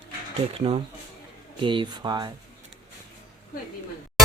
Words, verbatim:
Tecno K five.